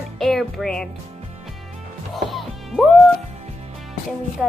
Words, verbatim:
Air brand. And we got